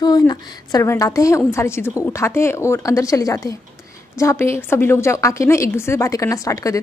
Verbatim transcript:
तो है ना सर्वेंट आते हैं, उन सारी चीज़ों को उठाते हैं और अंदर चले जाते हैं, जहाँ पे सभी लोग जब आके ना एक दूसरे से बातें करना स्टार्ट कर देते हैं।